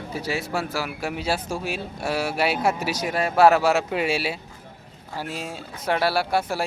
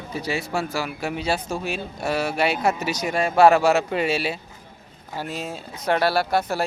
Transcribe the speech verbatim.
सत्तेचाळीस पंचावन्न कमी जास्त होईल. गाय खात्रीशीर आहे, बारा बारा पिळलेले आणि सडाला कासाला